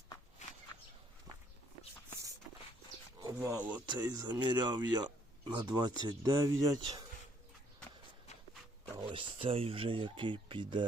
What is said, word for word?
Вал оцей заміряв я на двадцять дев'ять. А ось цей вже який піде.